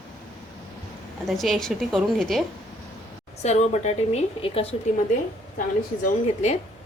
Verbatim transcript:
त्याची एक शिट्टी करून घेते. सर्व बटाटे मी एका शिट्टीमध्ये चांगले शिजवून घेतले.